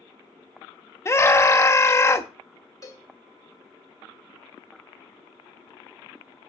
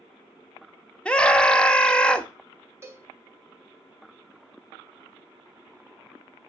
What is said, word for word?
(no speech)